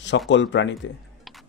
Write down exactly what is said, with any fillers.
সকল প্রাণীতে।